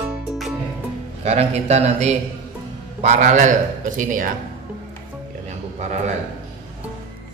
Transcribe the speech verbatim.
Sekarang kita nanti paralel ke sini ya, biar nyambung paralel.